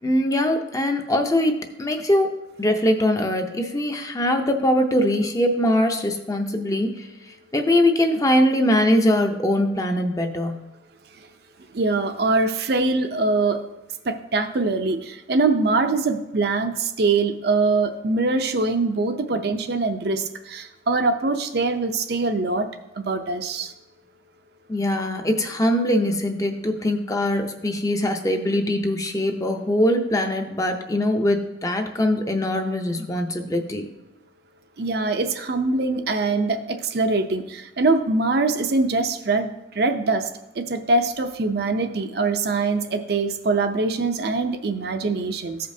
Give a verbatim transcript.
Mm, yeah, and also it makes you reflect on Earth. If we have the power to reshape Mars responsibly, maybe we can finally manage our own planet better. Yeah, or fail uh, spectacularly. You know, Mars is a blank, stale uh, mirror showing both the potential and risk. Our approach there will say a lot about us. Yeah, it's humbling, isn't it, to think our species has the ability to shape a whole planet, but you know, with that comes enormous responsibility. Yeah, it's humbling and accelerating. You know, Mars isn't just red, red dust, it's a test of humanity, our science, ethics, collaborations, and imaginations.